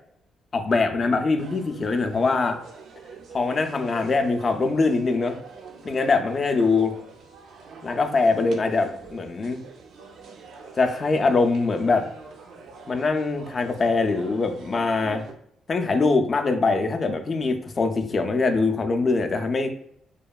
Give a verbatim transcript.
ออกแบบนะแบบที่มีพื้นที่สีเขียวเลยหน่อยเพราะว่าพอมานั่งทำงานแบบมีความร่มรื่นนิดนึงเนาะไม่งั้นแบบมันไม่ได้ดูร้านกาแฟไปเลยอาจจะเหมือนจะให้อารมณ์เหมือนแบบมานั่งทานกาแฟหรือแบบมานั่งถ่ายรูปมากเกินไปถ้าเกิดแบบที่มีโซนสีเขียวมันจะดูความร่มรื่นอาจจะทำให้